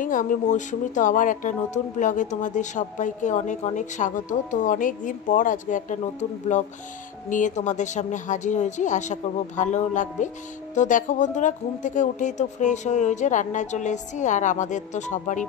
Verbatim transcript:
আমি মৌসুমি। তো আবার একটা নতুন ব্লগে তোমাদের সবাইকে অনেক অনেক স্বাগত। তো অনেক দিন পর আজকে একটা নতুন ব্লগ নিয়ে তোমাদের সামনে হাজির হয়েছি, আশা করব ভালো লাগবে। তো দেখো বন্ধুরা, ঘুম থেকে উঠেই তো ফ্রেশ হয়ে ওই যে রান্নায় চলে এসেছি। আর আমাদের তো সবারই